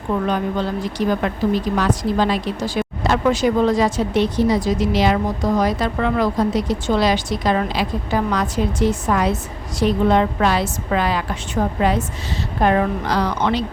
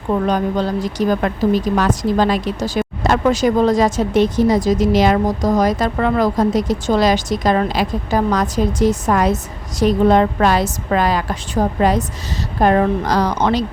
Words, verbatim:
করলো। আমি বললাম যে কী ব্যাপার, তুমি কি মাছ নিবা নাকি? তো সে তারপর সে বললো যে আচ্ছা দেখি না যদি নেয়ার মতো হয়। তারপর আমরা ওখান থেকে চলে আসছি, কারণ এক একটা মাছের যে সাইজ সেইগুলার প্রাইস প্রায় আকাশ ছোঁয়া প্রাইস, কারণ অনেক